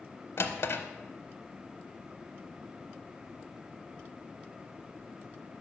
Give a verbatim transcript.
(no speech)